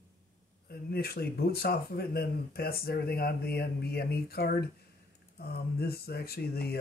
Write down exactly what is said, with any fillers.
initially boots off of it and then passes everything onto the NVMe card. Um, this is actually the